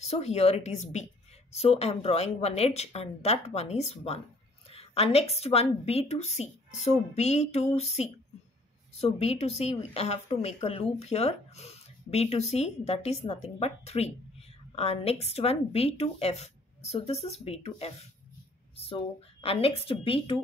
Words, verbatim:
So here it is B. So I am drawing one edge and that one is one. And next one B to C. So B to C. So B to C, we have to make a loop here. B to C, that is nothing but three. And next one B to F. So this is B to F. So and next B to